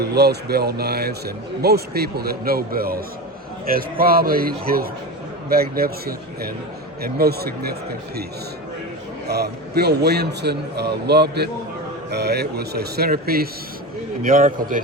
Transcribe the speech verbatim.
Loves Bell knives, and most people that know Bell's as probably his magnificent and, and most significant piece. Uh, Bill Williamson uh, loved it. Uh, it was a centerpiece in the article that